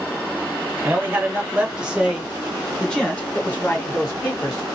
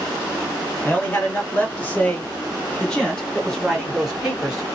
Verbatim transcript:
I only had enough left to say, the gent that was writing those papers